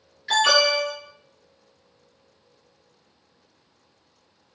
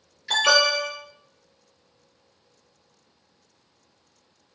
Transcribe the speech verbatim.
(no speech)